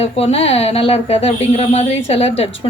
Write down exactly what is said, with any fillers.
போனால் நல்லா இருக்காது அப்படிங்கிற மாதிரி சிலர் ஜட்ஜ்